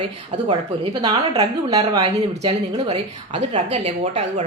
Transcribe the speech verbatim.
അത് കുഴപ്പമില്ല. ഇപ്പോൾ നാളെ ഡ്രഗ് പിള്ളേരുടെ വാങ്ങിന്ന് പിടിച്ചാലും നിങ്ങൾ പറയും അത് ഡ്രഗ് അല്ലേ പോട്ടെ, അത്